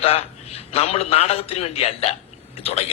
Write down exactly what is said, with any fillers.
നമ്മൾ നാടകത്തിന് വേണ്ടിയല്ല തുടങ്ങിയത്.